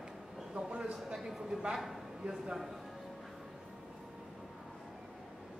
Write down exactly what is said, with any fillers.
The opponent is attacking from the back, he has done it.